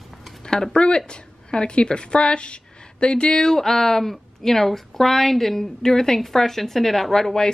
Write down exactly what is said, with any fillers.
how to brew it, how to keep it fresh. They do, um, you know, grind and do everything fresh and send it out right away.